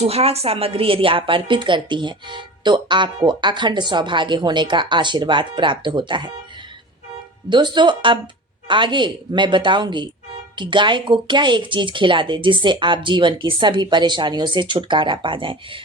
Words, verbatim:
सुहाग सामग्री यदि आप अर्पित करती हैं तो आपको अखंड सौभाग्य होने का आशीर्वाद प्राप्त होता है। दोस्तों, अब आगे मैं बताऊंगी कि गाय को क्या एक चीज खिला दे जिससे आप जीवन की सभी परेशानियों से छुटकारा पा जाएं।